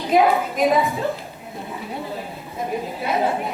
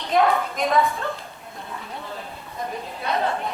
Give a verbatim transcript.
Tiga, bebas tuh.